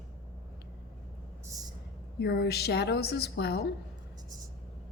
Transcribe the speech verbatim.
your shadows as well.